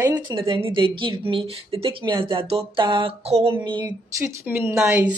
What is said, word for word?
Anything that I need, they give me. They take me as their daughter, call me, treat me nice.